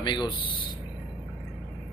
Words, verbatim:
Amigos,